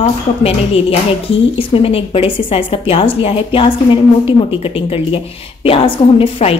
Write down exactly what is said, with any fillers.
Half cup मैंने ले लिया है घी। इसमें मैंने एक बड़े से साइज़ का प्याज लिया है। प्याज की मैंने मोटी मोटी कटिंग कर लिया है। प्याज को हमने फ्राई